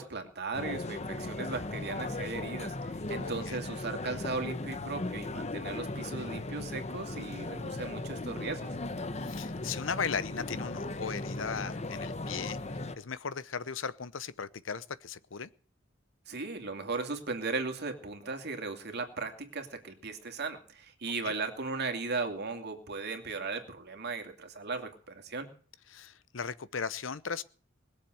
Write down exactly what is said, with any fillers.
plantares o infecciones bacterianas si hay heridas. Entonces, usar calzado limpio y propio y mantener los pisos limpios, secos y reduce mucho estos riesgos. Si una bailarina tiene un ojo o herida en el pie, ¿es mejor dejar de usar puntas y practicar hasta que se cure? Sí, lo mejor es suspender el uso de puntas y reducir la práctica hasta que el pie esté sano. Y Ok. bailar con una herida u hongo puede empeorar el problema y retrasar la recuperación. La recuperación tras